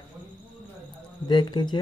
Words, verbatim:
देख लीजिए।